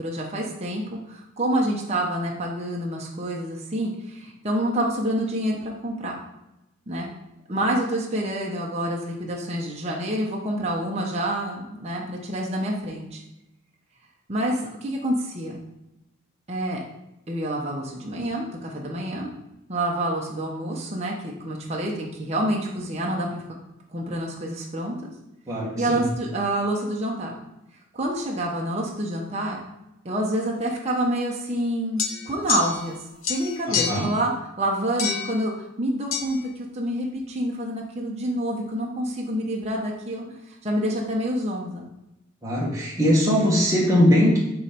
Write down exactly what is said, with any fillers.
já faz tempo, como a gente estava, né, pagando umas coisas assim, então não estava sobrando dinheiro para comprar, né? Mas eu estou esperando agora as liquidações de janeiro e vou comprar uma já, né, para tirar isso da minha frente. Mas o que que acontecia? É, eu ia lavar a louça de manhã, do café da manhã, lavar a louça do almoço, né, que como eu te falei, tem que realmente cozinhar, não dá para ficar comprando as coisas prontas. Claro, e a louça, do, a louça do jantar. Quando chegava na louça do jantar, eu às vezes até ficava meio assim, com náuseas, sem brincadeira, eu tô lá lavando e quando eu me dou conta que eu tô me repetindo, fazendo aquilo de novo, que eu não consigo me livrar daquilo, já me deixa até meio zonza. Claro, e é só você também